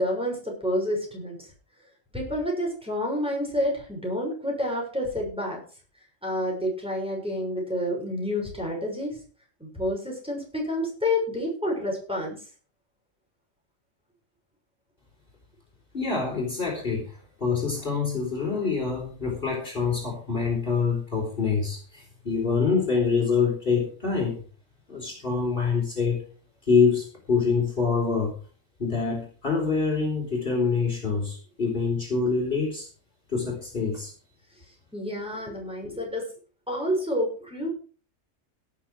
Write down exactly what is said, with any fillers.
governs the persistence. People with a strong mindset don't quit after setbacks. Uh, they try again with uh, new strategies. Persistence becomes their default response. Yeah, exactly. Persistence is really a reflection of mental toughness. Even when results take time, a strong mindset keeps pushing forward. That unwavering determination eventually leads to success. Yeah, the mindset is also cru-